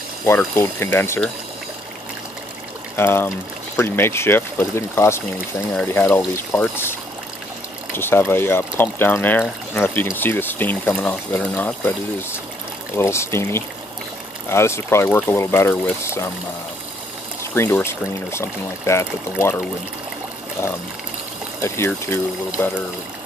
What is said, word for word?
water-cooled condenser. Um, it's pretty makeshift, but it didn't cost me anything. I already had all these parts. Just have a uh, pump down there. I don't know if you can see the steam coming off of it or not, but it is a little steamy. Uh, this would probably work a little better with some uh, screen door screen or something like that, that the water would um, adhere to a little better,